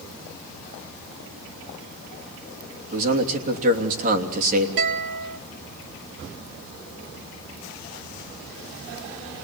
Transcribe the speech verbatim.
It was on the tip of Durham's tongue to say